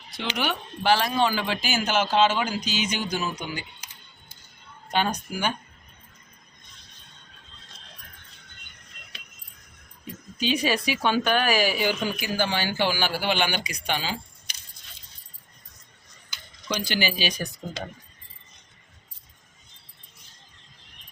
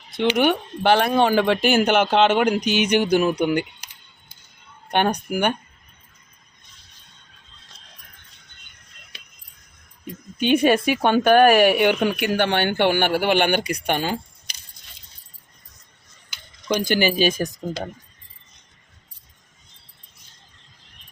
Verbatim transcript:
చూడు బలంగా ఉండబట్టి ఇంతలో కాడ కూడా ఇంత ఈజీగా దునుగుతుంది. కానొస్తుందా? తీసేసి కొంత ఎవరికైనా కింద మా ఇంట్లో ఉన్నారు కదా వాళ్ళందరికి ఇస్తాను. కొంచెం నేను చేసేసుకుంటాను.